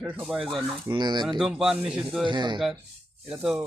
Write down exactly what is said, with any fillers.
সবাই জানে, মানে ধূমপান নিষিদ্ধ সরকার, এটা তো